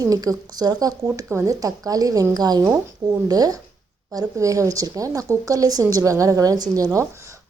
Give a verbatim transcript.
இன்றைக்கி சுரக்காய் கூட்டுக்கு வந்து தக்காளி, வெங்காயம், பூண்டு, பருப்பு வேக வச்சுருக்கேன். நான் குக்கர்லேயே செஞ்சுருவேன், கடகடன்னு செஞ்சிடும்.